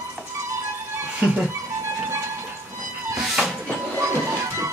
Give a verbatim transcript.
(no speech)